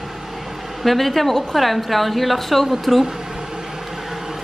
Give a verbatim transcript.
We hebben dit helemaal opgeruimd trouwens. Hier lag zoveel troep.